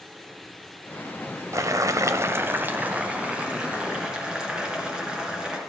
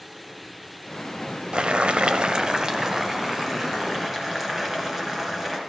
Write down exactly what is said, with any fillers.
(no speech)